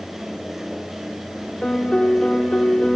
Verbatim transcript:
(no speech)